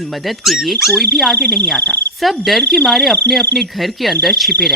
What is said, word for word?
मदद के लिए कोई भी आगे नहीं आता। सब डर के मारे अपने अपने घर के अंदर छिपे रहते।